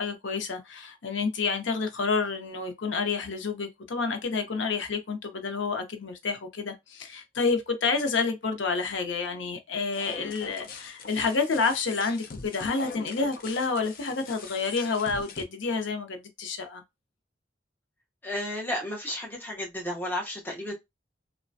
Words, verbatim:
حاجة كويسة إن أنتِ يعني تاخدي قرار إنه يكون أريح لزوجِك، وطبعًا أكيد هيكون أريح ليكم أنتم بدل هو أكيد مرتاح وكده. طيب كنت عايزة أسألِك برضه على حاجة، يعني آآ ال الحاجات العفش اللي عندِك وكده، هل هتنقليها كلّها والّا في حاجات هتغيّريها بقى وتجدديها زي ما جددتِ الشقة؟ آآ لأ، ما فيش حاجات هاجددها، هو العفش تقريبًا